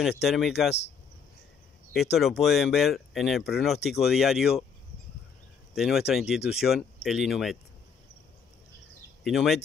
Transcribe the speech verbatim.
térmicas. Esto lo pueden ver en el pronóstico diario de nuestra institución, el INUMET. INUMET